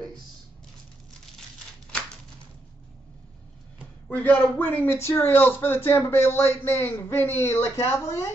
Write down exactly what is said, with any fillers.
base. We've got a winning materials for the Tampa Bay Lightning, Vinny Lecavalier.